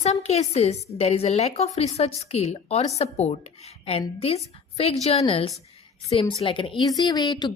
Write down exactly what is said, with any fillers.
In some cases, there is a lack of research skill or support, and these fake journals seems like an easy way to